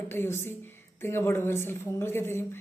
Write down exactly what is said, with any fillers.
UC திங்கப்படுவர் self உங்களுக்கே தெரியும்.